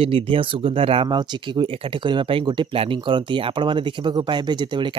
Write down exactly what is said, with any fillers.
निधि आ सुगंधा राम आ चिक्की को एकाठी करबा पई गोटे प्लानिंग करंती आपण माने देखिबा को पाइबे जेतेबेले